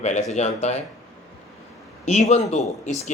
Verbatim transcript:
पहले से जानता है, इवन दो इसके